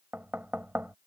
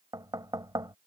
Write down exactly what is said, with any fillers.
(no speech)